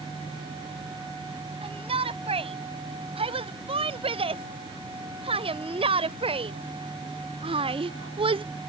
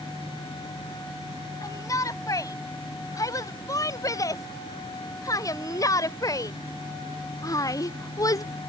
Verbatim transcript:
I'm not afraid. I was born for this. I am not afraid. I was